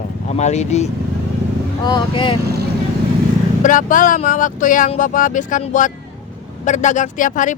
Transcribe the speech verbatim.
Amalidi. Oh, oke. Okay. Berapa lama waktu yang Bapak habiskan buat berdagang setiap hari?